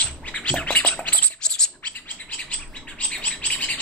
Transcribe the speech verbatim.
(no speech)